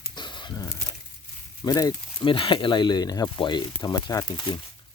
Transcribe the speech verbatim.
ไม่ได้ไม่ได้อะไรเลยนะครับปล่อยธรรมชาติจริงๆ